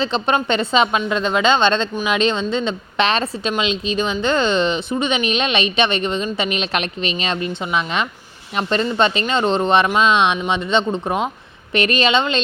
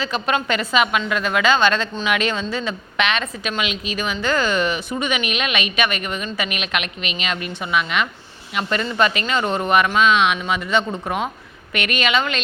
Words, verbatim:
அதுக்கப்புறம் பெருசாக பண்ணுறதை விட வரதுக்கு முன்னாடியே வந்து இந்த பேராசிட்டமாலுக்கு இது வந்து சுடு தண்ணியில் லைட்டாக வெகு வெகுன்னு தண்ணியில் கலக்கி வைங்க அப்படின்னு சொன்னாங்க. அப்போ இருந்து பார்த்திங்கன்னா ஒரு ஒரு வாரமாக அந்த மாதிரி தான் கொடுக்குறோம். பெரிய அளவில்